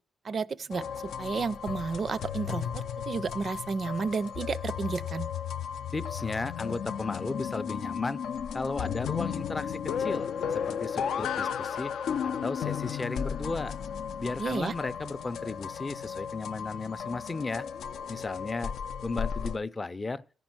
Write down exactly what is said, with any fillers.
Ada tips nggak supaya yang pemalu atau introvert itu juga merasa nyaman dan tidak terpinggirkan? Tipsnya, anggota pemalu bisa lebih nyaman kalau ada ruang interaksi kecil, seperti subgrup diskusi atau sesi sharing berdua. Iya Biarkanlah ya, mereka berkontribusi sesuai kenyamanannya masing-masing ya. Misalnya, membantu di balik layar